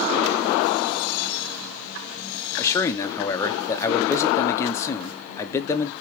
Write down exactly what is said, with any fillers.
Assuring them, however, that I would visit them again soon, I bid them